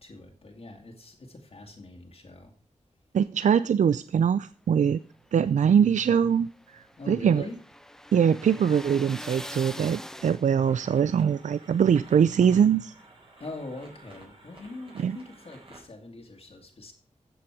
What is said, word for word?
to it. But yeah, it's it's a fascinating show. They tried to do a spinoff with that nineties show, Oh, but it didn't. really? Yeah, people really didn't take to it that that well. So it's only like I believe three seasons. Oh, okay. Well, no, I Yeah. think it's like the seventies or so,